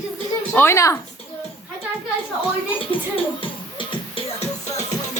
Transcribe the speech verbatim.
Oyna. Hadi arkadaşlar oynayıp bitirelim.